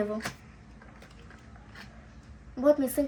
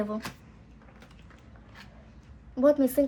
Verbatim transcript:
बहुत मिसिंग